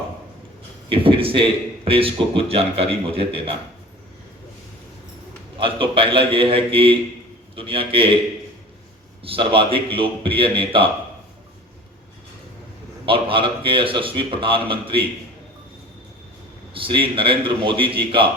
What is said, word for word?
कि फिर से प्रेस को कुछ जानकारी मुझे देना। आज तो पहला यह है कि दुनिया के सर्वाधिक लोकप्रिय नेता और भारत के यशस्वी प्रधानमंत्री श्री नरेंद्र मोदी जी का